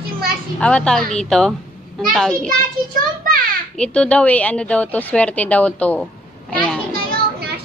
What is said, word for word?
Awa tawag dito? Ang tawag dito? Ito daw eh, ano daw to, swerte daw to. Ayan.